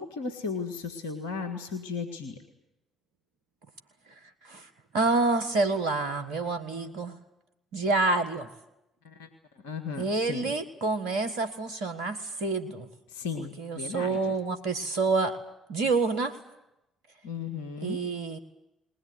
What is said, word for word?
que você usa o seu celular no seu dia a dia? Ah, celular, meu amigo diário. Uhum, Ele sim. começa a funcionar cedo, Sim, porque eu verdade. sou uma pessoa diurna Uhum. e